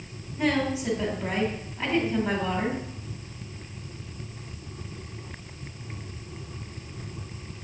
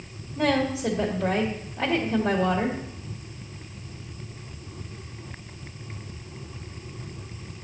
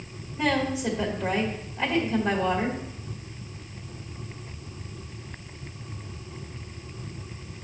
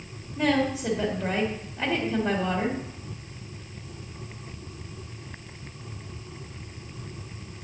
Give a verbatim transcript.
No, said Button-Bright. I didn't come by water.